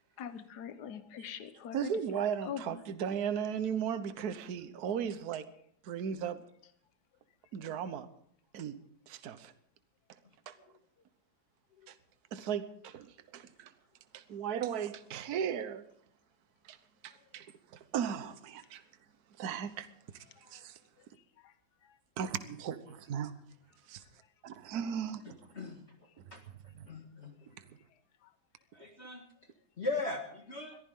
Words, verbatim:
I would greatly appreciate whoever. This is why I don't talk to Diana anymore, because she always like brings up drama and stuff. It's like, why do I care? Oh man, what the heck? I can put this now. Nathan? Yeah, you good?